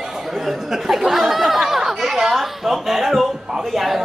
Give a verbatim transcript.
Đúng rồi, tốt để đó luôn, bỏ cái da